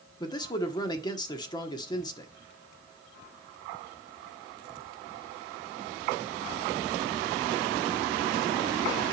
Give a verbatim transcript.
But this would have run against their strongest instinct.